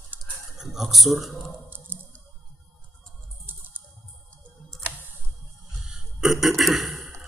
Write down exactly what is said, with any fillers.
الأقصر